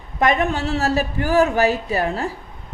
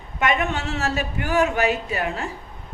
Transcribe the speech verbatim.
പഴം വന്ന് നല്ല പ്യുവർ വൈറ്റ് ആണ്.